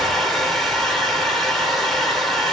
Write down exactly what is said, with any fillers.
(no speech)